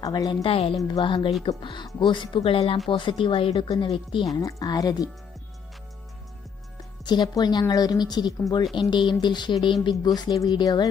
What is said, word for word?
അവൾ എന്തായാലും വിവാഹം കഴിക്കും. ഗോസിപ്പുകളെല്ലാം പോസിറ്റീവായി എടുക്കുന്ന വ്യക്തിയാണ് ആരതി. ചിലപ്പോൾ ഞങ്ങൾ ഒരുമിച്ചിരിക്കുമ്പോൾ എൻ്റെയും ദിൽഷയുടെയും ബിഗ് ബോസിലെ വീഡിയോകൾ